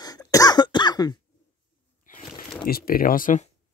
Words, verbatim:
Esperança.